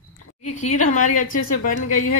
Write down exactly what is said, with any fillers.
खीर हमारी अच्छे से बन गई है।